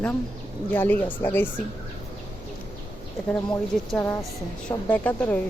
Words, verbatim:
জালি গাছ লাগাইছি, এখানে মরিচের চারা আছে, সব বেকাতে রয়ে